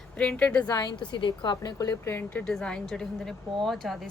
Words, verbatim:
printed design ਤੁਸੀਂ ਦੇਖੋ ਆਪਣੇ ਕੋਲੇ ਪ੍ਰਿੰਟਡ ਡਿਜ਼ਾਈਨ ਜਿਹੜੇ ਹੁੰਦੇ ਨੇ ਬਹੁਤ ਜ਼ਿਆਦਾ